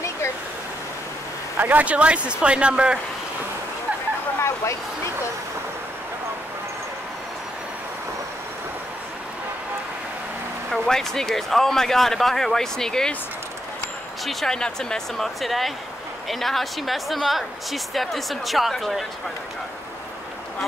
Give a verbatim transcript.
Sneakers. I got your license plate number. Remember my white sneakers. Her white sneakers. Oh my god, about her white sneakers. She tried not to mess them up today. And now how she messed them up? She stepped in some chocolate.